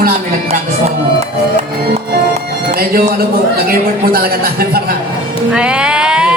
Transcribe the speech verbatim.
namin nag-practice po. Medyo ano po, nag-effort po talaga tayo para